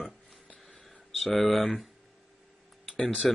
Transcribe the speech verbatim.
So um, in cinema